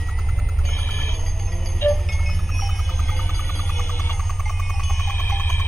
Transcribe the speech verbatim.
(no speech)